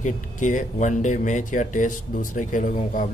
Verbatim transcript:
cricket के one day match या test दूसरे खेलों के मुकाबले